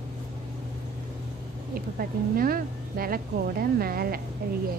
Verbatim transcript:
இப்போ பார்த்தீங்கன்னா விளக்கோட மேலே ரெடி